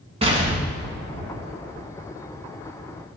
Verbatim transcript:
(no speech)